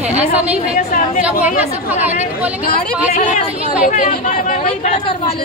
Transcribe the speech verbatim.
ऐसा नहीं है, जब वहाँ से भगाएंगे तो बोलेंगे गाड़ी भी